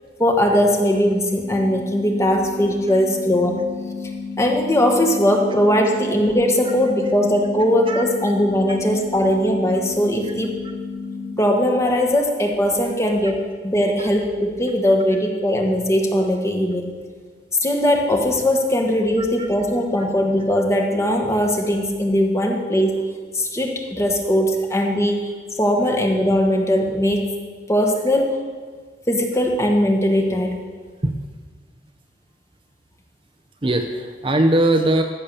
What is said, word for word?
for others may be missing and making the task feel very slower. And in the office work provides the immediate support because the co-workers and the managers are nearby. So if the problem arises, a person can get their help quickly without waiting for a message or like an email. Still, that office work can reduce the personal comfort because that long hour sittings in the one place, strict dress codes, and the formal environmental makes personal, physical, and mentally tired. Yes, and uh, the